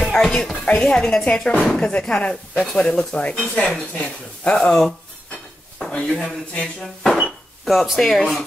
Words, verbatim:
Are you are you having a tantrum? Because it kind of, that's what it looks like. Who's having a tantrum? Uh-oh. Are you having a tantrum? Go upstairs.